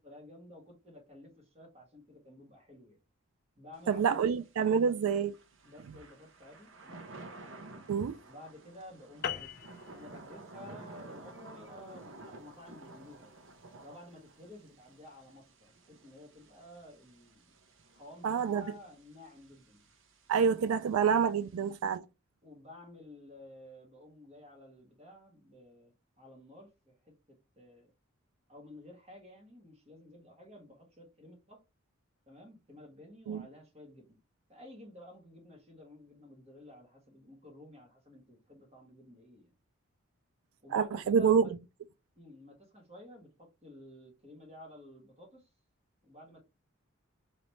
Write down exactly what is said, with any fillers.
بطريقه جامده، وكنت بكلفه الشاي فعشان كده كان بيبقى حلو يعني. بعمل طب لا عصير قولي بتعمله ازاي. بس زي البطاطس عادي. مم. بعد كده بقوم بفرشها، انا بفرشها الافضل على المطاعم بيعملوها. لو بعد ما تتفرش بتعديها على مصفى بحيث ان هي تبقى القوام اه ده بت... بتاعها ناعم جدا. ايوه كده هتبقى ناعمة جدا فعلا. وبعمل آه، بقوم جاي على البتاع ب- على النار في حتة آه، أو من غير حاجة يعني، مش لازم زبدة أو حاجة، بحط شوية كريمة طبخ. تمام، كريمة لباني مم. وعليها شوية جبنة. فأي جبنة بقى، ممكن جبنة شيدر، ممكن جبنة موتزاريلا، على حسب، ممكن رومي، على حسب أنت بتحب طعم الجبنة إيه يعني. انا وبعد بحب كده الرومي ما جدا. مم، ما تسخن شوية بتحط الكريمة دي على البطاطس. وبعد ما